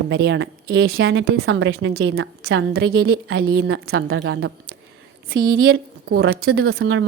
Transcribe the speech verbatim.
പരമ്പരയാണ്. ഏഷ്യാനെറ്റിൽ സംപ്രേഷണം ചെയ്യുന്ന ചന്ദ്രികയിൽ അലിയുന്ന ചന്ദ്രകാന്തം സീരിയൽ കുറച്ചു ദിവസങ്ങൾ